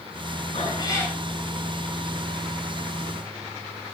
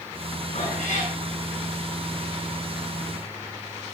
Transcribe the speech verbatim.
(no speech)